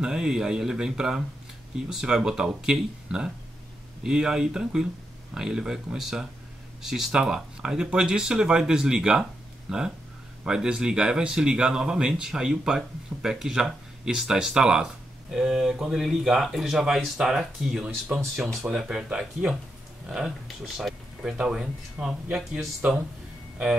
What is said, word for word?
né? E aí ele vem para... E você vai botar OK, né? E aí tranquilo. Aí ele vai começar a se instalar. Aí depois disso ele vai desligar, né? Vai desligar e vai se ligar novamente. Aí o pack, o pack já está instalado. É, quando ele ligar, ele já vai estar aqui, ó, no expansion. Se for apertar aqui, ó, né? Deixa eu sair, apertar o Enter, ó, e aqui estão